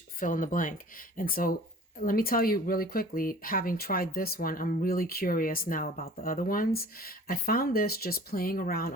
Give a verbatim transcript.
fill in the blank. And so let me tell you really quickly, having tried this one, I'm really curious now about the other ones. I found this just playing around